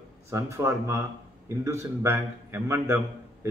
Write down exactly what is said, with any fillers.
Sun Pharma, Indusin Bank, M and M,